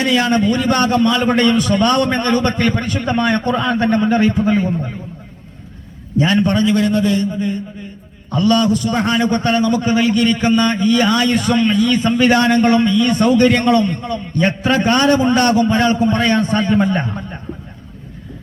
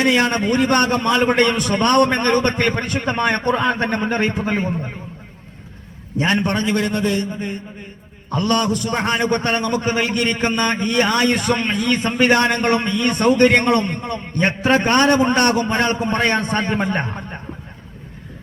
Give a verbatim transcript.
അങ്ങനെയാണ് ഭൂരിഭാഗം ആളുകളുടെയും സ്വഭാവം എന്ന രൂപത്തിൽ പരിശുദ്ധമായ ഖുർആൻ തന്നെ മുന്നറിയിപ്പ് നൽകുന്നു. ഞാൻ പറഞ്ഞു വരുന്നത്, അല്ലാഹു സുബ്ഹാനഹു വ തആല നമുക്ക് നൽകിയിരിക്കുന്ന ഈ ആയുസ്സും ഈ സംവിധാനങ്ങളും ഈ സൗകര്യങ്ങളും എത്ര കാലമുണ്ടാകും ഒരാൾക്കും പറയാൻ സാധ്യമല്ല.